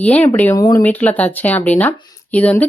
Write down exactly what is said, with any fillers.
ஏன் இப்படி மூணு மீட்டரில் தைச்சேன் அப்படின்னா, இது வந்து